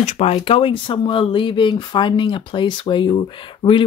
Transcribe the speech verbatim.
by going somewhere, leaving, finding a place where you really